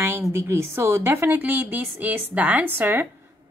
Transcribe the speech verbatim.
nine degrees. So definitely this is the answer